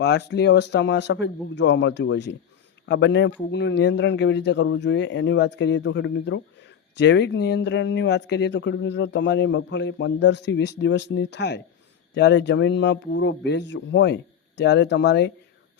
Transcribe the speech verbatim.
પાછલી અવસ્થામાં સફેદ ફૂગ જોવા મળતી હોય છે। આ બંને ફૂગનું નિયંત્રણ કેવી રીતે કરવું જોઈએ એની વાત કરીએ તો ખેડૂત મિત્રો, જૈવિક નિયંત્રણની વાત કરીએ તો ખેડૂત મિત્રો, તમારી મગફળી પંદરથી વીસ દિવસની થાય ત્યારે જમીનમાં પૂરો ભેજ હોય ત્યારે તમારે